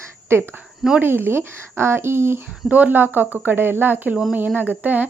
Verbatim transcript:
Tip ನೋಡಿ. ಇಲ್ಲಿ ಈ ಡೋರ್ ಲಾಕ್ ಹಾಕೋ ಕಡೆ ಎಲ್ಲ ಕೆಲವೊಮ್ಮೆ ಏನಾಗುತ್ತೆ,